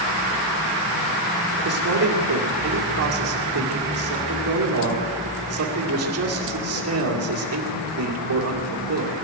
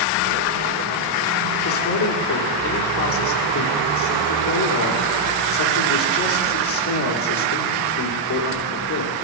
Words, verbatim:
Starting from any process of thinking something very hard, something which just as it sounds is incomplete or unfulfilled.